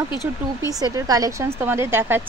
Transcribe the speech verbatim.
কিছু two piece সেটের collections তোমাদের দেখাচ্ছি।